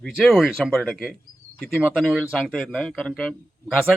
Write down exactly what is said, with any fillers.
विजय होईल शंभर टक्के. किती मताने होईल सांगता येत नाही, कारण का घासा